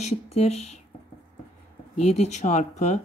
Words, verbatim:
eşittir yedi çarpı